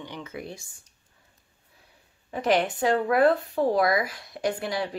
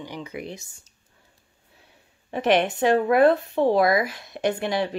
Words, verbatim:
increase. Okay, so row four is going to